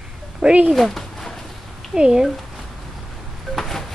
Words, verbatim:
Where did he go? There he is.